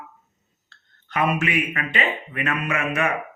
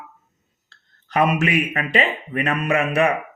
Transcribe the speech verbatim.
Humbly అంటే వినమ్రంగా.